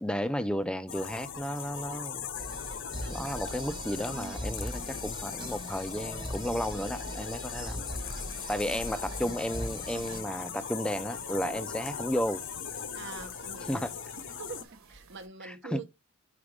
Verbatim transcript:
để mà vừa đàn vừa hát nó nó nó nó là một cái mức gì đó mà em nghĩ là chắc cũng phải một thời gian cũng lâu lâu nữa đó em mới có thể làm. Tại vì em mà tập trung em em mà tập trung đàn á là em sẽ hát không vô. À, mình mình chưa